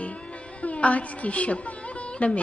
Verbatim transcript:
आज की शब